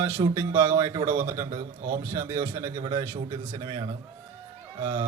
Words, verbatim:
Shooting ഭാഗമായിട്ട് ഇവിടെ വന്നിട്ടുണ്ട്. ഓം ശാന്തി ഓഷനൊക്കെ ഇവിടെ ഷൂട്ട് ചെയ്ത സിനിമയാണ്.